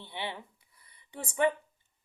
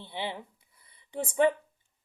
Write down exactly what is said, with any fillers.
हैं तो इस पर